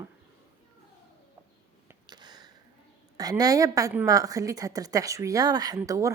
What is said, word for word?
هنايا بعد ما خليتها ترتاح شويه راح ندور